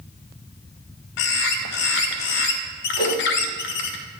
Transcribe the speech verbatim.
(no speech)